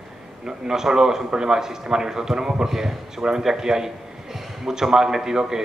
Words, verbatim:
No, no solo es un problema del sistema nervioso autónomo, porque seguramente aquí hay mucho más metido que